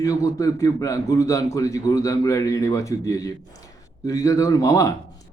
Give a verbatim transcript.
পুজো করতে কেউ গরু দান করেছে, গরু দান করে একটা এনে বাছুর দিয়েছে। তো রিতা তখন, মামা